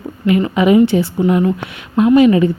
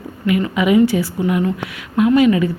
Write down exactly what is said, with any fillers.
నేను అరేంజ్ చేసుకున్నాను. మామయ్యని అడిగితే